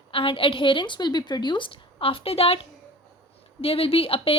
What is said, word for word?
and adherents will be produced. After that, there will be a pair